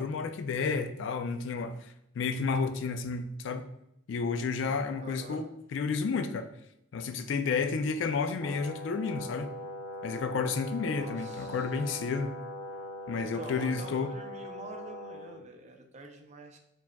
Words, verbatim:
uma hora que der, tal, não tinha uma- meio que uma rotina, assim, sabe? E hoje eu já, é uma coisa que eu priorizo muito, cara. Então, assim, pra você ter ideia, tem dia que é nove e meia eu já tô dormindo, sabe? Mas é que eu acordo cinco e meia também, então eu acordo bem cedo, mas eu Então, ontem priorizo, eu tô... dormi uma hora da manhã, velho. Era tarde demais.